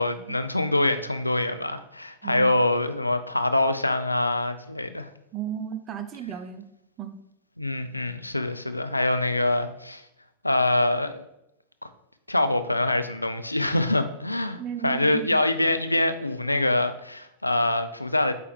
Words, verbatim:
能充多远充多远吧。还哦有什么爬高山啊之类的。哦，杂技表演吗？嗯嗯，是的，是的，还有那个呃跳火盆还是什么东西，那那反正就个要一边一边舞那个呃菩萨的。